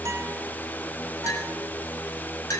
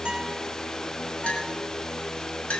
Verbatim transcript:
(no speech)